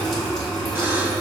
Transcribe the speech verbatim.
(no speech)